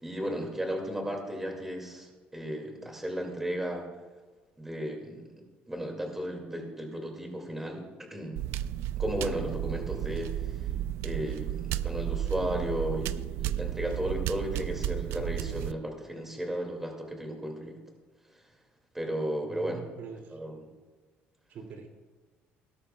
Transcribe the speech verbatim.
Y bueno, nos queda la última parte ya que es eh, hacer la entrega de, bueno, de tanto del, del, del prototipo final como bueno, los documentos de eh, manual de usuario y la entrega, todo lo, todo lo que tiene que ser la revisión de la parte financiera de los gastos que tuvimos con el proyecto. Pero, pero bueno. Pero dejado súper